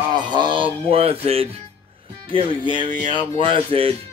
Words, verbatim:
Oh, I'm worth it. Give it, give me, I'm worth it.